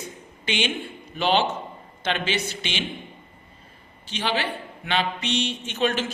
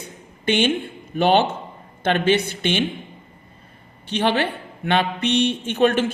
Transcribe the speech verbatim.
ten log তার base ten কি হবে না পি ইকুয়াল টু